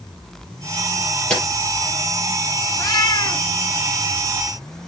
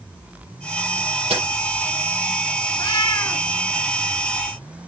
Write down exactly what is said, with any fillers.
(no speech)